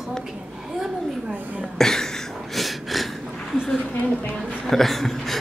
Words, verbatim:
Club can't handle me right now. He's like, and dance.